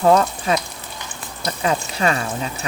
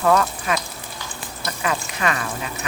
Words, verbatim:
เพาะผัดผักกาดขาวนะคะ